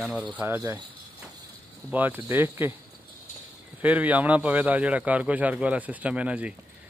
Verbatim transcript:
जानवर विखाया जाए, बाद च देख के फिर भी आना पवे दा जिहड़ा कार्गो शार्गो वाला सिस्टम है ना जी,